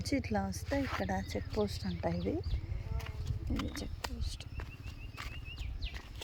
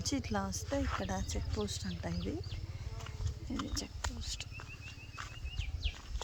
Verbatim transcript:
ఇట్లా వస్తే ఇక్కడ చెక్ పోస్ట్ అంట. ఇది ఇది చెక్ పోస్ట్.